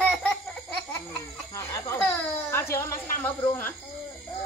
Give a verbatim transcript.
Ừ. À, à, à, chiều hôm nay sẽ làm ở Brung hả?